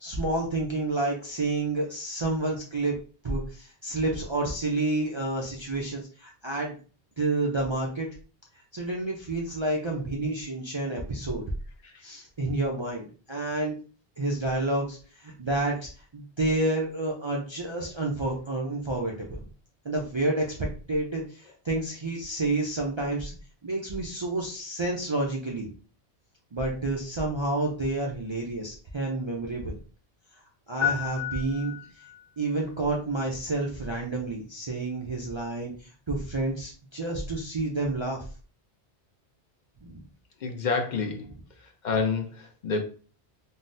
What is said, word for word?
Small thinking like seeing someone's clip slips or silly uh, situations at the, the market suddenly feels like a mini Shinchan episode in your mind, and his dialogues that there uh, are just unfor- unforgettable, and the weird expected things he says sometimes makes me so sense logically, but uh, somehow they are hilarious and memorable. I have been even caught myself randomly saying his line to friends just to see them laugh. Exactly. And the